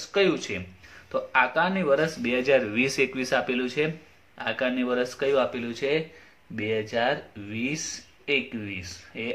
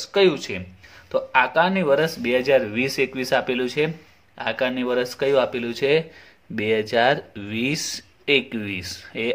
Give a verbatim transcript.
કયું છે? તો આકારની વર્ષ બે હજાર વીસ એકવીસ આપેલું છે. આકારની વર્ષ કયું આપેલું છે? બે હજાર વીસ એકવીસ. એ